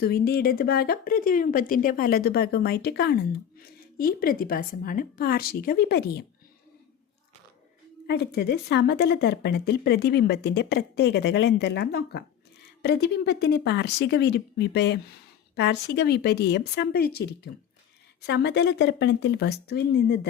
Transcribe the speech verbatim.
വസ്തുവിൻ്റെ ഇടതുഭാഗം പ്രതിബിംബത്തിൻ്റെ വലതുഭാഗവുമായിട്ട് കാണുന്നു. ഈ പ്രതിഭാസമാണ് പാർശ്വിക വിപര്യം. അടുത്തത് സമതല ദർപ്പണത്തിൽ പ്രതിബിംബത്തിൻ്റെ പ്രത്യേകതകൾ എന്തെല്ലാം നോക്കാം. പ്രതിബിംബത്തിന് പാർശ്വിക വിരു വിപ പാർശ്വിക വിപര്യം സംഭവിച്ചിരിക്കും. സമതല ദർപ്പണത്തിൽ വസ്തുവിൽ നിന്ന്